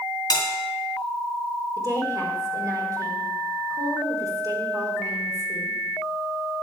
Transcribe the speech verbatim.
The day passed, and night came, cold with a steady fall of rain and sleet.